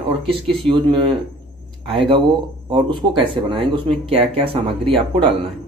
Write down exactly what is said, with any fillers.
और किस किस यूज में आएगा वो, और उसको कैसे बनाएंगे, उसमें क्या क्या सामग्री आपको डालना है।